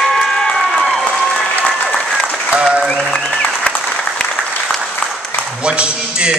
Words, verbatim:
Uh, what she did